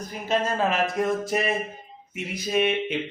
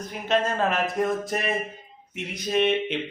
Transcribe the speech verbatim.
সিংকাঞ্জন, আর আজকে হচ্ছে তিরিশে এপ্রিল।